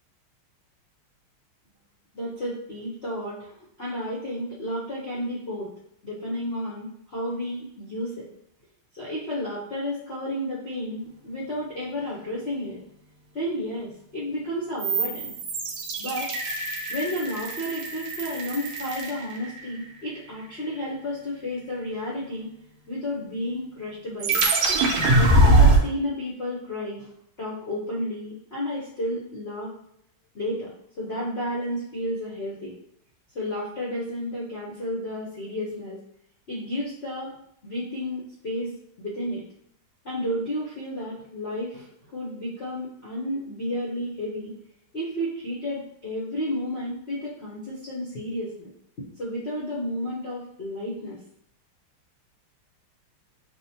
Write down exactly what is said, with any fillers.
That's a deep thought, and I think laughter can be both depending on how we use it. So, if a laughter is covering the pain without ever addressing it, then yes, it becomes avoidance. But when the laughter exists alongside the honesty, it actually helps us to face the reality without being crushed by it. And I have seen a people cry, talk openly, and I still laugh later. So that balance feels uh, healthy. So laughter doesn't uh, cancel the seriousness. It gives the breathing space within it. And don't you feel that life could become unbearably heavy if we treated every moment with a consistent seriousness? So without the moment of lightness.